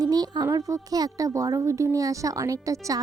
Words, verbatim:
তিনি আমার পক্ষে একটা বড় ভিডিও নিয়ে আসা অনেকটা চাপ